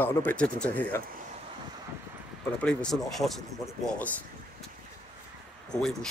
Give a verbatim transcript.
A little bit different to here, but I believe it's a lot hotter than what it was, or even